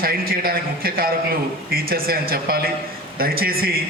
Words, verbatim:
Shine చేయడానికి ముఖ్య కారకులు టీచర్సే అని చెప్పాలి. దయచేసి